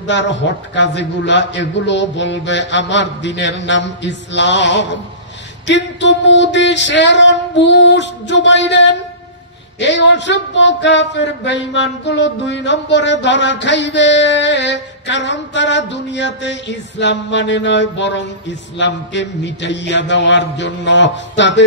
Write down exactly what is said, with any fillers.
তার হটকা যেগুলা এগুলো বলবে আমার দিনের নাম ইসলাম। কিন্তু Modi, Sharon, Bush, Joe Biden এই অসভ্য কাফের বেঈমান গুলো দুই নম্বরে ধরা খাইবে, কারণ তারা দুনিয়াতে ইসলাম মানে নয়, বরং ইসলামকে মিটাইয়া দেওয়ার জন্য তাদের